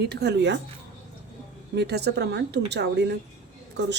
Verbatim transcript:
मीठ घालूया. मिठाचं प्रमाण तुमच्या आवडीनं करू